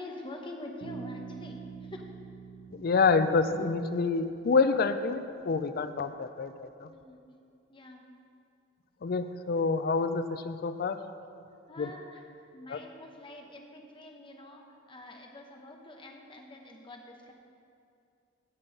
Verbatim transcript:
is working with you actually. Yeah, it was initially. Who are you connecting with? Oh, we can't talk that right right now. Mm, yeah. Okay, so how was the session so far? Good. Well, mine was like in between, you know, uh, it was about to end and then it got disconnected.